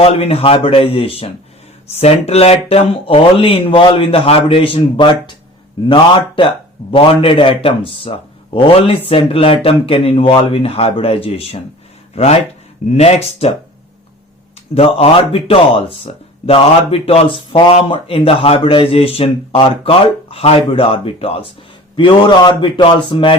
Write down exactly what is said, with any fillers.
involved in hybridization. Central atom only involved in the hybridization but not bonded atoms. Only central atom can involve in hybridization. Right? Next, the orbitals. The orbitals formed in the hybridization are called hybrid orbitals. Pure orbitals made